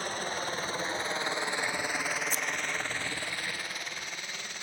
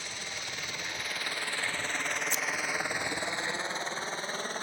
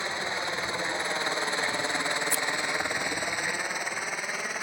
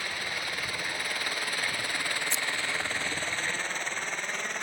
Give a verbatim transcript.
(no speech)